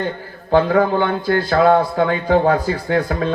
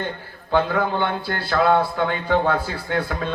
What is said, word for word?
पंधरा मुलांची शाळा असताना इथं वार्षिक स्नेह संमेलन